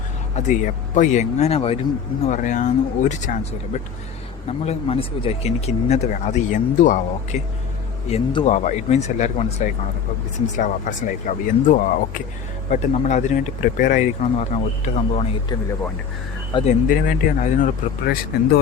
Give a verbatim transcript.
അത് എപ്പോൾ എങ്ങനെ വരും എന്ന് പറയാൻ ഒരു ചാൻസും ഇല്ല. ബട്ട് നമ്മൾ മനസ്സിൽ വിചാരിക്കും എനിക്ക് ഇന്നത് വേണം, അത് എന്തും ആവാം. ഓക്കെ, എന്തും ആവാം. ഇറ്റ് മീൻസ് എല്ലാവർക്കും മനസ്സിലായി കാണും. ഇപ്പോൾ ബിസിനസ്സിലാവാം, പേഴ്സണൽ ലൈഫിലാവാം, എന്തും ആവാം. ഓക്കെ, ബട്ട് നമ്മൾ അതിനു വേണ്ടി പ്രിപ്പയർ ആയിരിക്കണം എന്ന് പറഞ്ഞാൽ ഒറ്റ സംഭവമാണ് ഏറ്റവും വലിയ പോയിൻറ്റ്. അത് എന്തിനു വേണ്ടിയാണ് അതിനൊരു പ്രിപ്പറേഷൻ എന്തോ